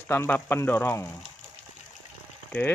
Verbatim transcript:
tanpa pendorong. Oke.